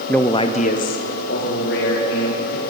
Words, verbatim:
novel ideas. Also rare and